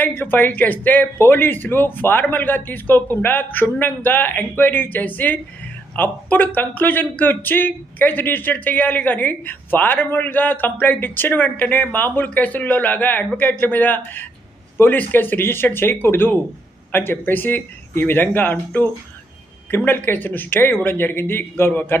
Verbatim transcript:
కంప్లైంట్లు ఫైల్ చేస్తే పోలీసులు ఫార్మల్గా తీసుకోకుండా క్షుణ్ణంగా ఎంక్వైరీ చేసి అప్పుడు కంక్లూజన్కి వచ్చి కేసు రిజిస్టర్ చేయాలి. కానీ ఫార్మల్గా కంప్లైంట్ ఇచ్చిన వెంటనే మామూలు కేసుల్లో లాగా అడ్వకేట్ల మీద పోలీస్ కేసు రిజిస్టర్ చేయకూడదు అని చెప్పేసి ఈ విధంగా అంటూ క్రిమినల్ కేసును స్టే ఇవ్వడం జరిగింది గౌరవ